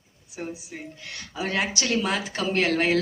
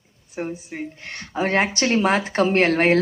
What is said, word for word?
So sweet. ಅವ್ರು actually ಮಾತು ಕಮ್ಮಿ ಅಲ್ವಾ,